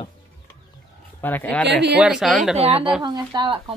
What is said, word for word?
Para que agarre fuerza. Este Anderson estaba